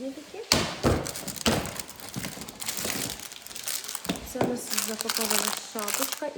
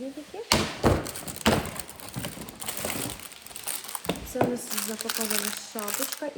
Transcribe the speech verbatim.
Такі. Це у нас запакована шапочка.